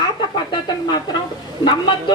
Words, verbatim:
పాత పద్ధతిని మాత్రం నమ్మద్దు.